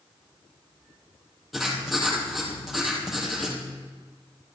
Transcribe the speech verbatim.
(no speech)